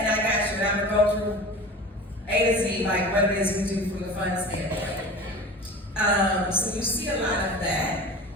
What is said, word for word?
And I got you, and I'm gonna go through A to Z, like what it is we do from the fund standpoint. Um, so you see a lot of that.